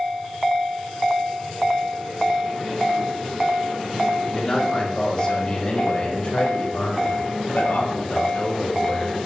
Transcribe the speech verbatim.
Did not find fault with Sonia in any way and tried to be fine, but often felt ill with her.